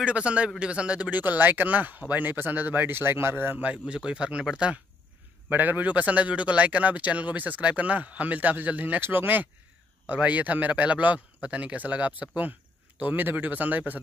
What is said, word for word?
Video पसंद है video पसंद है तो वीडियो को लाइक करना, और भाई नहीं पसंद है तो भाई डिसलाइक मार देना, भाई मुझे कोई फ़र्क नहीं पड़ता। बट अगर वीडियो पसंद है तो वीडियो को लाइक करना, चैनल को भी सब्सक्राइब करना। हम मिलते हैं आपसे जल्दी नेक्स्ट ब्लॉग में। और भाई ये था मेरा पहला ब्लॉग, पता नहीं कैसा लगा आप सबको, तो उम्मीद है वीडियो पसंद आई। पसंद